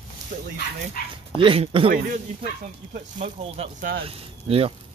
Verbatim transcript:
That leaves me. Yeah. Oh, you do it. You put some. You put smoke holes out the side. Yeah.